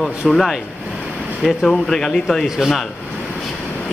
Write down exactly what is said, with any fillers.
Sulay, y esto es un regalito adicional.